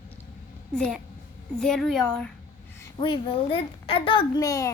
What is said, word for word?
There, there we are. We built a dog man.